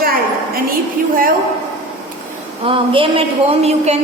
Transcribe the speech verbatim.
child, and if you have uh, game at home, you can